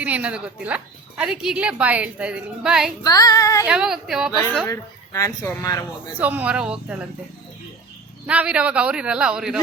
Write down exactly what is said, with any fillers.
ಏನದು ಗೊತ್ತಿಲ್ಲ, ಅದಕ್ಕೆ ಈಗಲೇ ಬಾಯ್ ಹೇಳ್ತಾ ಇದೀನಿ. ಬಾಯ್ ಬಾಯ್. ಯಾವಾಗ ಹೋಗ್ತೀವಿ ವಾಪಸ್ಸು? ನಾನು ಸೋಮವಾರ ಹೋಗ ಸೋಮವಾರ ಹೋಗ್ತಾಳಂತೆ. ನಾವಿರೋವಾಗ ಅವ್ರಿರಲ್ಲ, ಅವ್ರಿರೋ